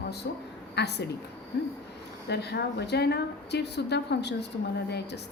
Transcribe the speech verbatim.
Also acidic. तर ह्या वजायनाचे सुद्धा फंक्शन्स तुम्हाला द्यायचे असतात.